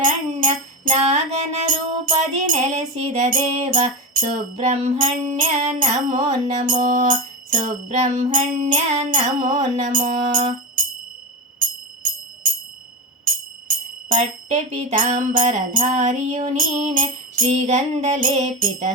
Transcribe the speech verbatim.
ಅರಣ್ಯ ನಾಗನ ರೂಪದಿ ನೆಲೆಸಿದ ದೇವ ಸುಬ್ರಹ್ಮಣ್ಯ ನಮೋ ನಮೋ ಸುಬ್ರಹ್ಮಣ್ಯ ನಮೋ ನಮೋ. ಪಟ್ಟೆ ಪೀತಾಂಬರಧಾರಿಯು ನೀನೆ ಶ್ರೀಗಂಧ ಲೇಪಿತ